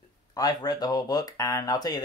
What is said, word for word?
I've read the whole book, and I'll tell you